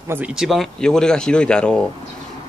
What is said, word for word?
まず一番汚れがひどいであろ